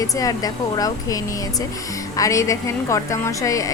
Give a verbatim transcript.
আর দেখো ওরাও খেয়ে নিয়েছে। আর এই দেখেন কর্তামশাই